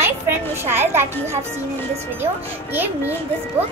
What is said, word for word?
My friend Mishael, that you have seen in this video, gave me this book